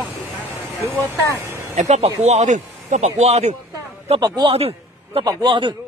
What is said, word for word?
Em có bạc qua thôi, có bạc qua thôi, có bạc qua thôi, có bạc qua thôi.